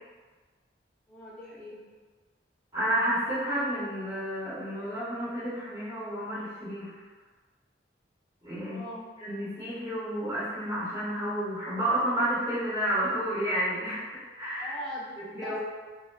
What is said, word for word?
اه دي حقيقة. انا حسيتها من الموضوع فيلم خالد حميدة وعمر الشريف، يعني اه كان مسيحي وأسلم عشانها وحبها أصلا بعد الفيلم ده على طول يعني. اه ده الجو.